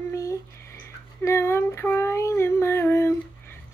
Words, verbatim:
me. Now I'm crying in my room,